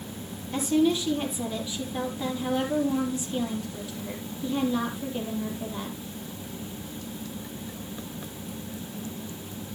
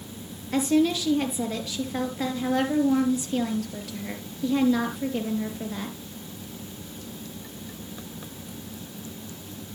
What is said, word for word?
As soon as she had said it, she felt that, however warm his feelings were to her, he had not forgiven her for that.